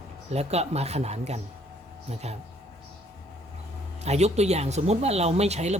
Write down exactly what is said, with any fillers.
แล้วก็มาขนานกันนะครับอายกตัวอย่างสมมุติว่าเราไม่ใช้ระ